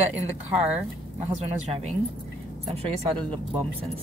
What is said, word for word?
In the car, my husband was driving, so I'm sure you saw the little bumps and